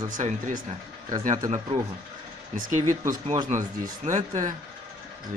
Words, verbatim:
За все він трісне. Треба зняти напругу. Низький відпуск можна здійснити.